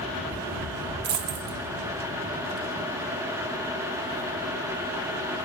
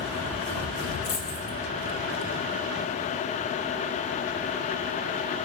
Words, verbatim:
(no speech)